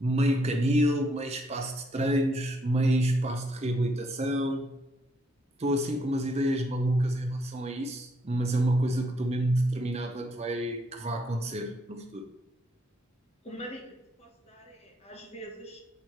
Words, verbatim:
meio canil, meio espaço de treinos, meio espaço de reabilitação. Estou assim com umas ideias malucas em relação a isso, mas é uma coisa que estou mesmo determinada que vai, que vai acontecer no futuro. Uma dica que te posso dar é, às vezes,